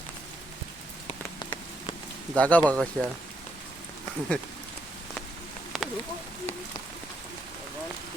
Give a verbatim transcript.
जागा बघा कशी आहे.